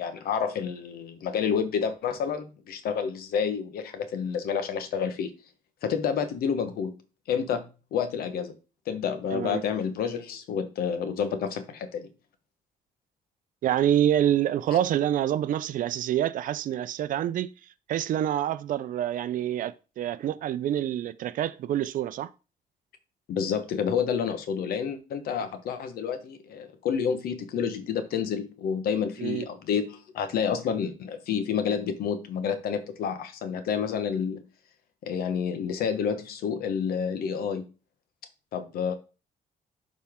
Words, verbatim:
يعني اعرف المجال الويب ده مثلا بيشتغل ازاي وايه الحاجات اللي لازمانه عشان اشتغل فيه. فتبدا بقى تديله مجهود امتى؟ وقت الاجازه تبدا بقى, بقى تمام. تعمل بروجكتس وتظبط نفسك في الحته دي. يعني ال- الخلاصه اللي انا اظبط نفسي في الاساسيات، احسن الاساسيات عندي بحيث ان انا افضل يعني أت- اتنقل بين التراكات بكل سهوله، صح؟ بالظبط كده، هو ده اللي انا اقصده. لان انت هتلاحظ دلوقتي آه، كل يوم في تكنولوجي جديده بتنزل ودايما في امم ابديت. هتلاقي اصلا في في مجالات بتموت ومجالات تانية بتطلع احسن. هتلاقي مثلا ال... يعني اللي سائد دلوقتي في السوق الاي اي. طب